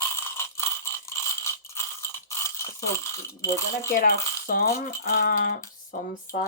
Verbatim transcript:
So we're gonna get out some uh some salt.